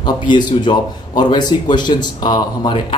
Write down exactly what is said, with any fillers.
a P S U job और वैसे ही questions हमारे